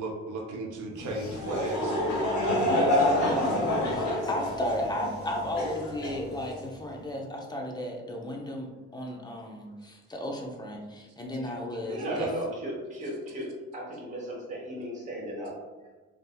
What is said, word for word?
look, looking to change ways? I started, I, I've always did like the front desk. I started at the Wyndham on um the oceanfront, and then I was. No, no, no, cute, cute, cute. I think you misunderstand. He means standing up.